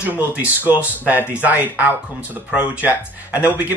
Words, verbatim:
will discuss their desired outcome to the project, and they will be given